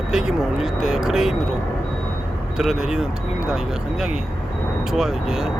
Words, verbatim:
폐기물 올릴 때 크레인으로 드러내리는 통입니다. 이게 굉장히 좋아요. 이게